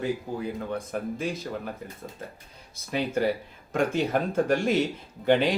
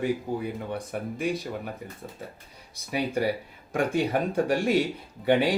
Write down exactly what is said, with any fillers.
ಬೇಕು ಎನ್ನುವ ಸಂದೇಶವನ್ನು ತಿಳಿಸುತ್ತೆ. ಸ್ನೇಹಿತರೆ, ಪ್ರತಿ ಹಂತದಲ್ಲಿ ಗಣೇಶ